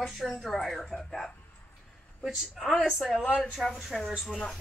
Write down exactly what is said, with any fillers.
washer and dryer hookup, which honestly a lot of travel trailers will not